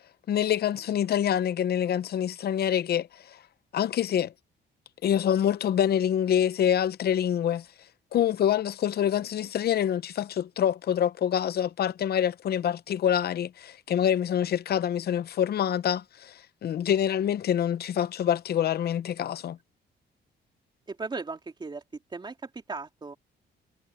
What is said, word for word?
Nelle canzoni italiane che nelle canzoni straniere che anche se io so molto bene l'inglese e altre lingue, comunque quando ascolto le canzoni straniere non ci faccio troppo, troppo caso, a parte magari alcune particolari che magari mi sono cercata, mi sono informata, mhmm, generalmente non ci faccio particolarmente caso. E poi volevo anche chiederti, t'è mai capitato